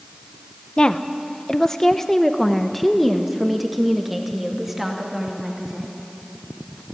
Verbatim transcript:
Now, it will scarcely require two years for me to communicate to you the stock of learning I possess.